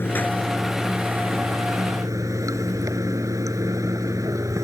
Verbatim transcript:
(no speech)